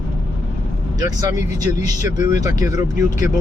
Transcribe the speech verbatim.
Jak sami widzieliście, były takie drobniutkie